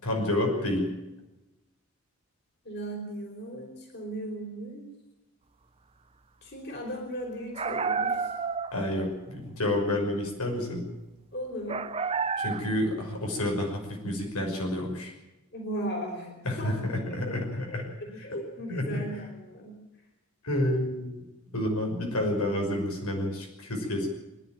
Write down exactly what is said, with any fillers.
Tam cevap değil. Radyo çalıyormuş. Çünkü adam radyoyu çalıyormuş. Ha, yok. Cevap vermemi ister misin? Olur. Çünkü o sırada hafif müzikler çalıyormuş. Wow. Güzel. O zaman bir tane daha hazır mısın? Hemen hız kes.